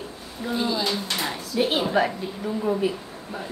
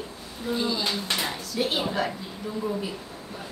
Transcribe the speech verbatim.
Don't grow. They eat, yeah, they eat but they don't grow big.